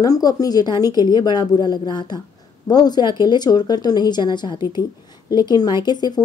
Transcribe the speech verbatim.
पूनम को अपनी जेठानी के लिए बड़ा बुरा लग रहा था। वह उसे अकेले छोड़कर तो नहीं जाना चाहती थी, लेकिन मायके से फोन